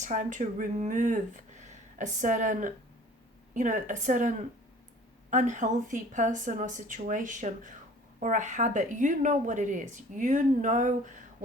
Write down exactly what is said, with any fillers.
time to remove a certain, you know, a certain unhealthy person or situation or a habit. You know what it is. You know